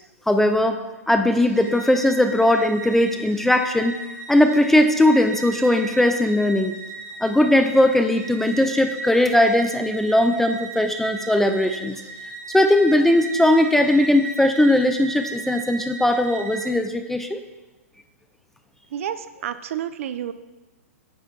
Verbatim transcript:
However, I believe that professors abroad encourage interaction and appreciate students who show interest in learning. A good network can lead to mentorship, career guidance, and even long term professional collaborations. So, I think building strong academic and professional relationships is an essential part of overseas education. Yes, absolutely. You